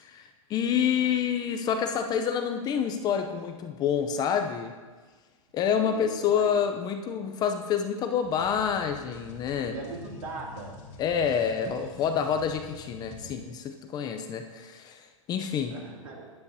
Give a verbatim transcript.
E só que essa Thaís, ela não tem um histórico muito bom, sabe? Ela é uma pessoa muito... Faz, fez muita bobagem, né? Ela é muito dada. É, roda, roda Jequiti, né? Sim, isso que tu conhece, né? Enfim.